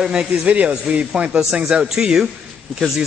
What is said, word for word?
to make these videos. We point those things out to you because these